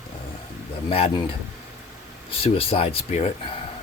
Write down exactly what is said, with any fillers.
uh, the maddened suicide spirit.